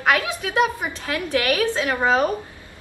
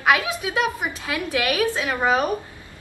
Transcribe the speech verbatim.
I just did that for ten days in a row.